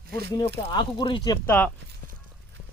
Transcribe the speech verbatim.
ఇప్పుడు దీని యొక్క ఆకు గురించి చెప్తా.